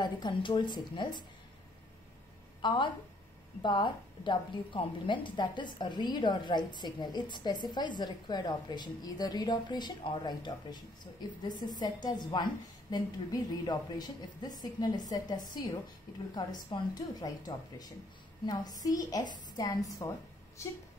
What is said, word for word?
are the control signals. R bar W complement, that is a read or write signal. It specifies the required operation, either read operation or write operation. So if this is set as one, then it will be read operation. If this signal is set as zero, it will correspond to write operation. Now C S stands for chip